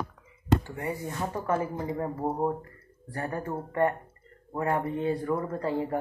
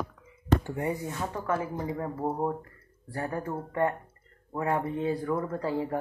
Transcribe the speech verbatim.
तो गाइस यहाँ तो कालिक मंडी में बहुत ज़्यादा धूप है और आप ये ज़रूर बताइएगा